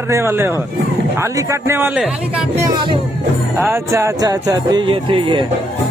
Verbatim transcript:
करने वाले हो? आली काटने वाले? आली काटने वाले। अच्छा अच्छा अच्छा, ठीक है ठीक है।